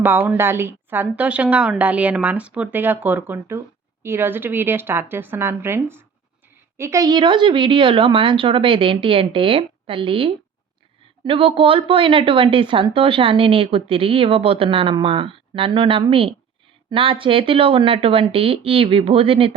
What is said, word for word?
బాగుండాలి, సంతోషంగా ఉండాలి అని మనస్ఫూర్తిగా కోరుకుంటూ ఈ రోజుటి వీడియో స్టార్ట్ చేస్తున్నాను ఫ్రెండ్స్. ఇక ఈరోజు వీడియోలో మనం చూడబోయేది ఏంటి అంటే, తల్లి నువ్వు కోల్పోయినటువంటి సంతోషాన్ని నీకు తిరిగి ఇవ్వబోతున్నానమ్మా. నన్ను నమ్మి నా చేతిలో ఉన్నటువంటి ఈ విభూతిని